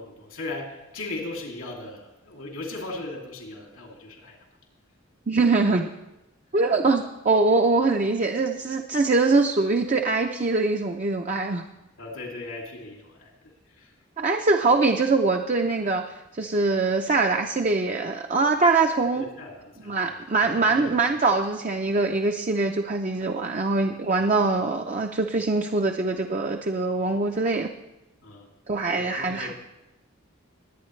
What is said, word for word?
虽然经历都是一样的，我游戏方式都是一样的，但我就是爱呀。我我我很理解，这这这其实是属于对 I P 的一种一种爱嘛。啊，对对 I P 的一种爱。哎，这好比就是我对那个就是塞尔达系列也啊，大概从蛮蛮蛮蛮早之前一个一个系列就开始一直玩，然后玩到呃就最新出的这个这个这个王国之泪，嗯，都还还还